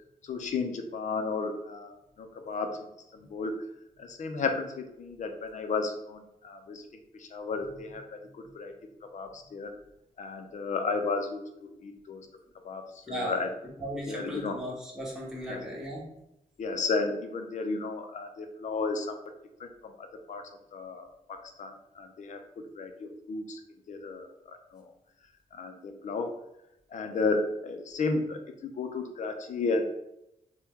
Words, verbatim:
sushi in Japan or uh, you know kebabs in Istanbul. Uh, same happens with me that when I was you know uh, visiting Peshawar, they have very good variety of kebabs there, and uh, I was used to eat those kebabs uh, Yeah, and Nepali their chapel you know kebabs or something like yes. that. Yeah, Yes, and even their, you know, uh, their flour is somewhat different from other parts of the Pakistan. And they have good variety of fruits in their, uh, uh, you know, uh, their plow. And uh, uh, same uh, if you go to Karachi and